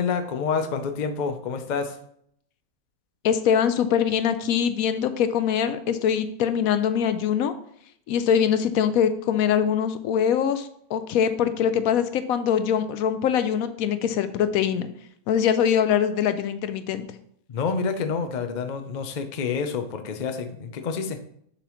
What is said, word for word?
Hola, ¿cómo vas? ¿Cuánto tiempo? ¿Cómo estás? Esteban, súper bien aquí viendo qué comer. Estoy terminando mi ayuno y estoy viendo si tengo que comer algunos huevos o qué, porque lo que pasa es que cuando yo rompo el ayuno tiene que ser proteína. No sé si has oído hablar del ayuno intermitente. No, mira que no, la verdad no, no sé qué es o por qué se hace, en qué consiste.